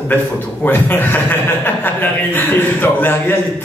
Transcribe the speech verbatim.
Belle photo. Ouais. La réalité du temps. La réalité.